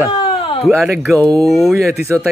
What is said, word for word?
Bu ada go ya di soto